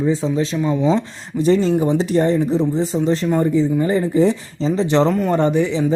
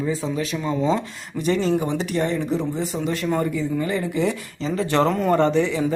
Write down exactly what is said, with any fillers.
ரொம்பவே சந்தோஷமாகவும், விஜய் நீங்கள் வந்துட்டியா எனக்கு ரொம்பவே சந்தோஷமாக இருக்குது, இதுக்கு மேலே எனக்கு எந்த ஜுரமும் வராது, எந்த